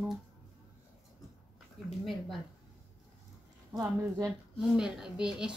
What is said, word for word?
Ibi mel ban. Wala mel gen. Mu mel ay B S.